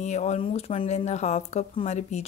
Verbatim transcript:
ये almost one and half cup हमारे बीच